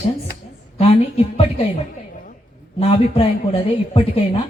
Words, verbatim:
కానీ ఇప్పటికైనా నా అభిప్రాయం కూడా అదే, ఇప్పటికైనా